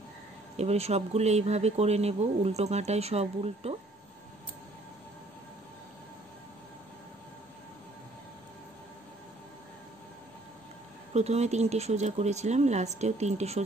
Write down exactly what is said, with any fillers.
এবারে সবগুলো এইভাবে করে নেব, উল্টো কাঁটায় সব উল্টো। প্রথমে তিনটে সোজা করেছিলাম, লাস্টেও তিনটে সোজা